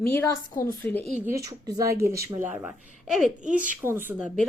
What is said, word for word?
miras konusuyla ilgili çok güzel gelişmeler var. Evet, iş konusunda biraz